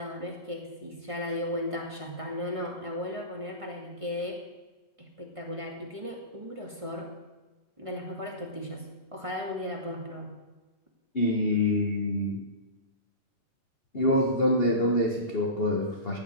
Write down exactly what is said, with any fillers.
No, no es que si ya la dio vuelta ya está, no, no, la vuelvo a poner para que quede espectacular y tiene un grosor de las mejores tortillas. Ojalá algún día la puedas probar. Y, y vos, ¿dónde, dónde decís que vos podés fallar?